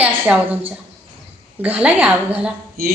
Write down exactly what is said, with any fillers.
असते आहो तुमच्या घाला घ्या आव घाला